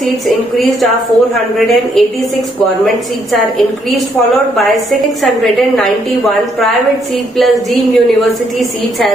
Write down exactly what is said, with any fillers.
seats increased are four hundred eighty-six government seats are increased, followed by six hundred ninety-one private seat plus deemed university seats has